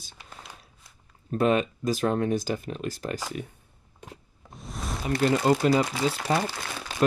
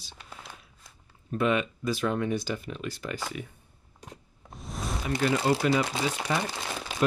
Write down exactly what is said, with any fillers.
but this ramen is definitely spicy. I'm gonna open up this pack, but